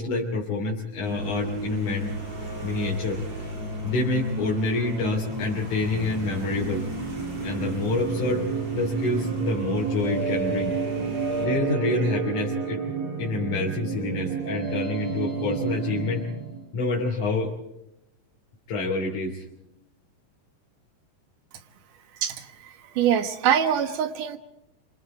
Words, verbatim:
like performance uh, art in man- miniature. They make ordinary tasks entertaining and memorable. And the more absurd the skills, the more joy it can bring. There is a real happiness it, in embarrassing silliness and turning into a personal achievement, no matter how trivial it is. Yes, I also think